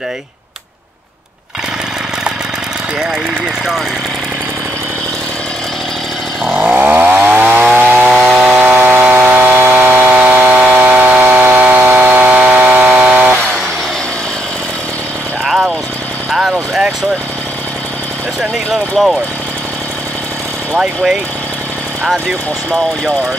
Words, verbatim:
today. See how easy it started. The idle's, idle's excellent. This is a neat little blower. Lightweight, ideal for small yards.